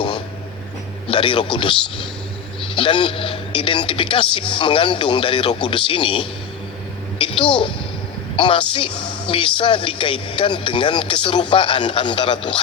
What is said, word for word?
dari Roh Kudus. Dan identifikasi mengandung dari Roh Kudus ini itu masih bisa dikaitkan dengan keserupaan antara Tuhan